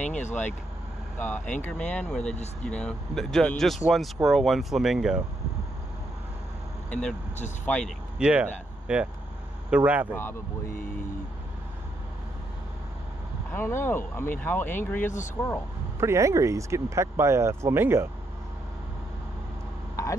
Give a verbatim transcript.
thing is like uh, Anchorman, where they just, you know, just, just one squirrel, one flamingo, and they're just fighting. Yeah, that. yeah, they're rabid. Probably. I don't know. I mean, how angry is a squirrel? Pretty angry. He's getting pecked by a flamingo.